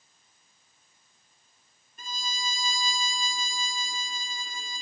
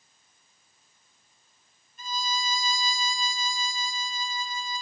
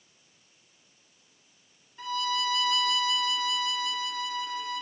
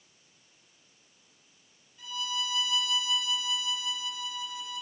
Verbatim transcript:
(no speech)